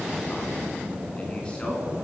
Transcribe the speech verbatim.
Maybe so.